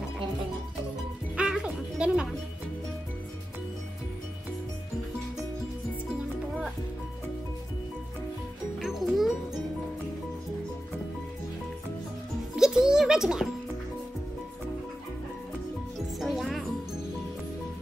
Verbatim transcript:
Ganun, ganun. Ah, okay. Ganun na lang. Yan po. Okay. Beauty regimen. So, yan.